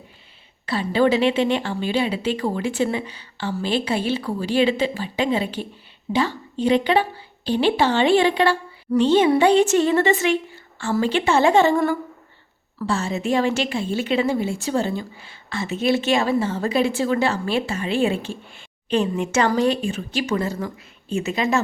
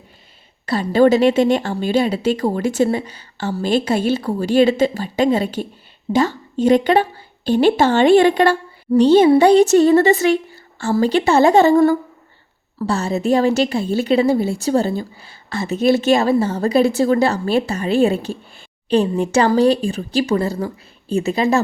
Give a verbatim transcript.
കണ്ട ഉടനെ തന്നെ അമ്മയുടെ അടുത്തേക്ക് ഓടിച്ചെന്ന് അമ്മയെ കയ്യിൽ കോരിയെടുത്ത് വട്ടം കറക്കി. ഡാ ഇറക്കടാ, എന്നെ താഴെ ഇറക്കടാ, നീ എന്താ ഈ ചെയ്യുന്നത് ശ്രീ, അമ്മയ്ക്ക് തല കറങ്ങുന്നു. ഭാരതി അവൻ്റെ കയ്യിൽ കിടന്ന് വിളിച്ചു പറഞ്ഞു. അത് കേൾക്കെ അവൻ നാവ് കടിച്ചുകൊണ്ട് അമ്മയെ താഴെ ഇറക്കി. എന്നിട്ട് അമ്മയെ ഇറുക്കി പുണർന്നു. ഇത് കണ്ട